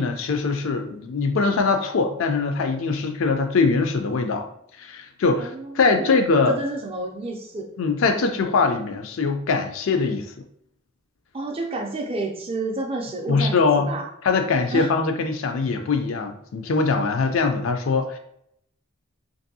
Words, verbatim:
呢，其实是你不能算它错，但是呢，它一定失去了它最原始的味道。就在这个，这是什么意思？嗯，在这句话里面是有感谢的意思。哦，就感谢可以吃这份食物。不是哦，他的感谢方式跟你想的也不一样。你听我讲完，他这样子，他说。